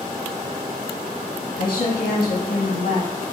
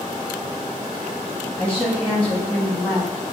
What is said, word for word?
I shook hands with him and left.